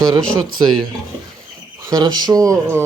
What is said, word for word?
Хорошо це є. Хорошо.